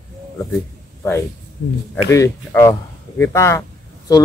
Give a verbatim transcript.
lebih baik. Hmm. Jadi uh, kita